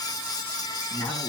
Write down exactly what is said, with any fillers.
Now